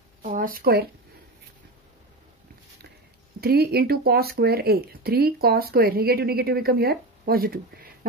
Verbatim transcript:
uh, square. three into cos square A. three cos square. Negative, negative become here positive.